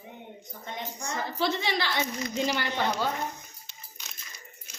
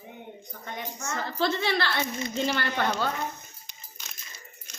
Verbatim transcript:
প্রতিদিন দিনে মানে পড়াবো।